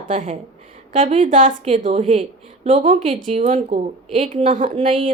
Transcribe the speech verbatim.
आता है। कबीरदास के दोहे लोगों के जीवन को एक नई